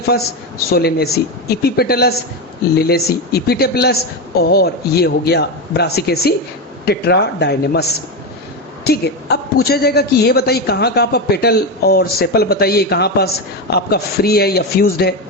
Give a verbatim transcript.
Solanaceae, इपीपेटलस लिलेसी, इपीटेपलस, और ये हो गया ब्रासिकेसी टेट्राडाइनेमस। ठीक है, अब पूछा जाएगा कि ये बताइए कहाँ कहाँ पर पेटल और सेपल बताइए कहाँ पास आपका फ्री है या फ्यूज्ड है।